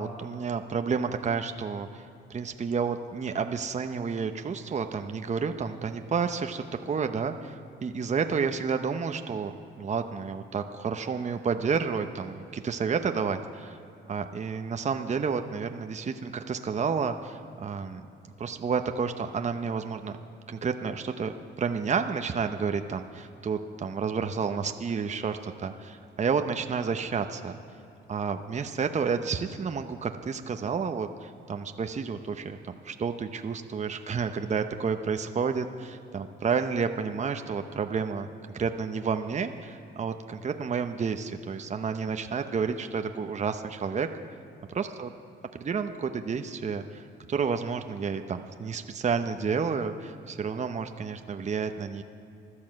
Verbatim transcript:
Вот у меня проблема такая, что, в принципе, я вот не обесцениваю чувства, там, не говорю там, да не парься, что-то такое, да. И из-за этого я всегда думал, что ну ладно, я вот так хорошо умею поддерживать, там, какие-то советы давать. А, и на самом деле, вот, наверное, действительно, как ты сказала, ам, просто бывает такое, что она мне, возможно, конкретно что-то про меня начинает говорить, там, тут там разбросал носки или еще что-то, а я вот начинаю защищаться. А вместо этого я действительно могу, как ты сказала, вот там спросить вот вообще, там, что ты чувствуешь, когда такое происходит, там, правильно ли я понимаю, что вот проблема конкретно не во мне, а вот конкретно в моем действии. То есть она не начинает говорить, что я такой ужасный человек, а просто вот определенное какое-то действие, которое, возможно, я и там не специально делаю, все равно может, конечно, влиять на нее.